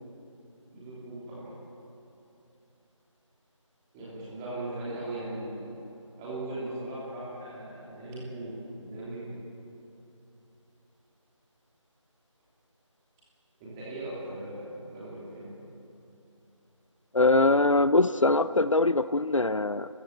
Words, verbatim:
Mhm, آه. نعم، شكرًا جزيلًا أوي يعني. أولًا بصراحة آآ كلامِك كلامِك أنت إيه أكتر دوري بتحبه؟ آآ بُص، أنا أكتر دوري باكون